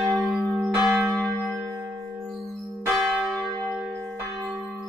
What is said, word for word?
(no speech)